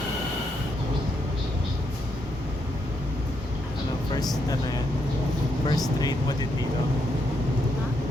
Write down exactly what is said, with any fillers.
Ano, first, ano yan? First train mo din dito?